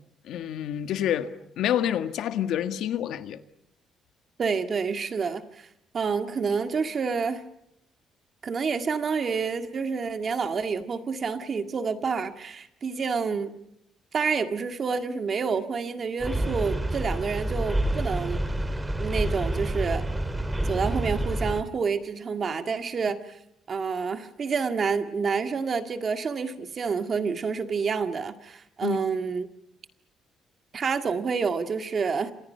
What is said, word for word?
嗯，就是没有那种家庭责任心，我感觉。对对，是的，嗯，可能就是，可能也相当于就是年老了以后互相可以做个伴儿，毕竟，当然也不是说就是没有婚姻的约束，这两个人就不能那种就是走到后面互相互为支撑吧。但是，呃，毕竟男男生的这个生理属性和女生是不一样的，嗯。他总会有就是。